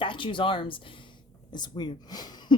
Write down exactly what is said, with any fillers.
statue's arms. It's weird.